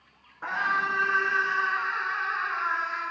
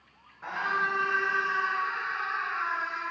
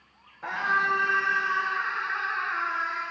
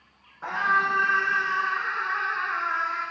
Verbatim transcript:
(no speech)